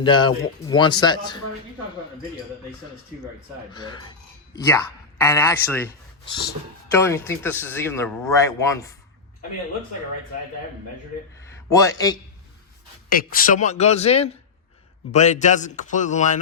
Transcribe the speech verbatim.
And uh, they, once that... About, you talked about in the video that they sent us two right sides, right? Yeah, and actually, don't even think this is even the right one. I mean, it looks like a right side. I haven't measured it. Well, it, it somewhat goes in, but it doesn't completely line up.